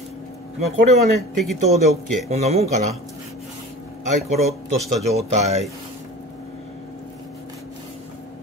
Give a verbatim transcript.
まあこれはね、適当で OK。こんなもんかな。アイコロっとした状態。